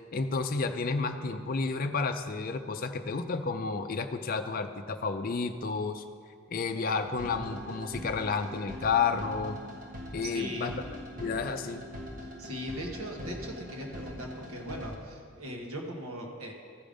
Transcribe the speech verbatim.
Entonces ya tienes más tiempo libre para hacer cosas que te gustan, como ir a escuchar a tus artistas favoritos, eh, viajar con la mu- con música relajante en el carro, eh, bastantes Sí, actividades así. sí, de hecho, de hecho te quería preguntar, porque bueno, eh, yo como eh,